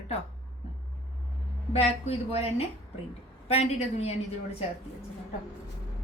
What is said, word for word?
കേട്ടോ. ബാക്കും ഇതുപോലെ തന്നെ പ്രിന്റ്. പാൻറ്റിൻ്റെ തുണി ഞാൻ ഇതിനോട് ചേർത്ത് വെച്ചത് കേട്ടോ.